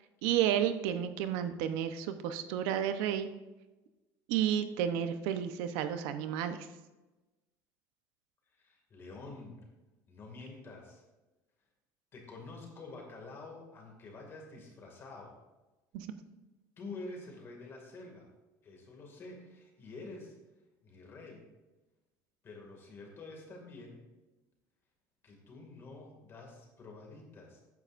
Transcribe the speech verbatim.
y él tiene que mantener su postura de rey y tener felices a los animales. León, no mientas. Te conozco, bacalao, aunque vayas disfrazado. Tú eres el rey de la selva, eso lo sé, y eres mi rey. Pero lo cierto es también que tú no das probaditas.